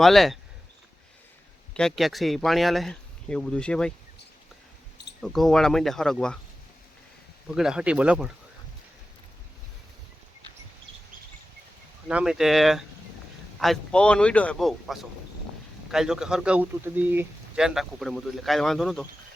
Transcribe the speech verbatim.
હાલે ક્યાંક ક્યાંક છે પાણી હાલે એવું બધું છે ભાઈ. ઘઉંવાળા માંડ્યા હરગવા બગડા હટી બોલો પણ નામે તે આજ પવન ઉડ્યો હે બહુ પાછો. કાલે જોકે હરગાવું હતું તેથી ધ્યાન રાખવું પડે બધું એટલે કાલે વાંધો નહોતો.